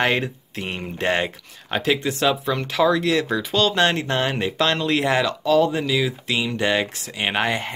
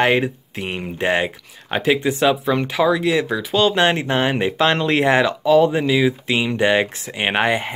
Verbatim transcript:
theme deck. I picked this up from Target for twelve ninety-nine. They finally had all the new theme decks, and I